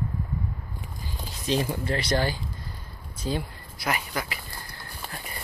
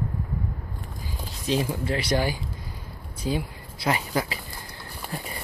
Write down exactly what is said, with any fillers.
See him up there, Shy? See him? Shy, look. Look.